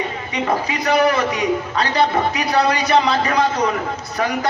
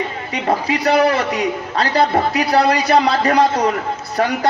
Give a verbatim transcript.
ती भक्ती चळवळ होती आणि त्या भक्ती चळवळीच्या माध्यमातून संत